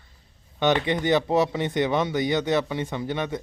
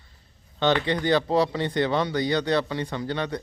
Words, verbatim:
ਹਰ ਕਿਸੇ ਦੀ ਆਪੋ ਆਪਣੀ ਸੇਵਾ ਹੁੰਦੀ ਆ, ਤੇ ਆਪਣੀ ਸਮਝਣਾ ਤੇ